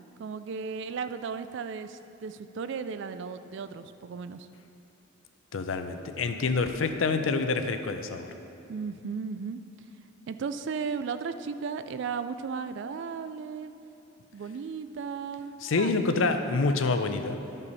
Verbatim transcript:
Como que es la protagonista de, de su historia y de la de, lo, de otros, poco menos. Totalmente. Entiendo perfectamente a lo que te refieres con eso. Uh-huh, uh-huh. Entonces, la otra chica era mucho más agradable, bonita. Sí, lo encontraba mucho más bonita.